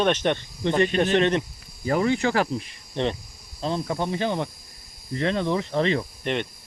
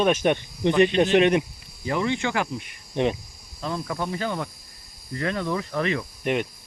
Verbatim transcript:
Arkadaşlar özellikle söyledim. Yavruyu çok atmış. Evet. Tamam kapanmış ama bak üzerine doğru arı yok. Evet.